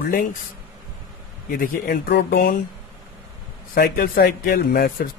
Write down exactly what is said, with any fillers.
links, ये देखिए इंट्रोटोन, cycle cycle, message